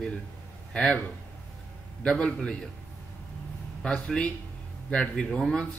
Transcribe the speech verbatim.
will have double pleasure. Firstly, that the Romans